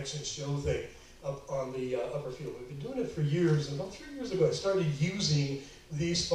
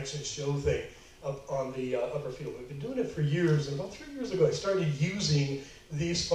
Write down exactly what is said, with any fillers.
Since Joe thing up on the uh, upper field. We've been doing it for years, and about three years ago I started using these